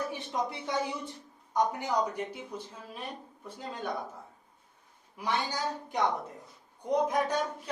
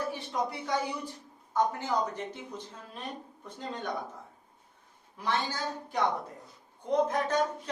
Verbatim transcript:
इस टॉपिक का यूज अपने ऑब्जेक्टिव पूछने पूछने में लगाता है। माइनर क्या होते हैं, कोफैक्टर